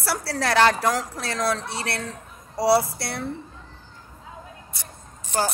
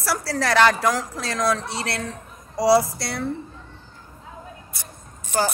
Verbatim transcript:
Something that I don't plan on eating often, but